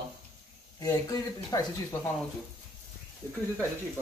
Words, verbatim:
Eh, kun je de spijs, het is wel van auto. Kun je de spijs, het is